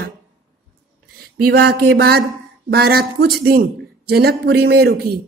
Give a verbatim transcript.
विवाह के बाद बारात कुछ दिन जनकपुरी में रुकी।